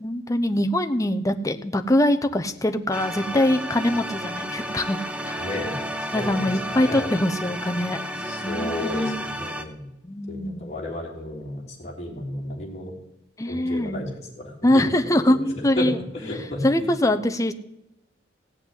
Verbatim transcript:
本当に日本に、だって爆買いとかしてるから絶対金持ちじゃないですか。ね、だからもういっぱい取ってほしいお金。そうですね。なんか我々のサラリーマンの何も恩恵がないじゃないですか。本当に。それこそ私、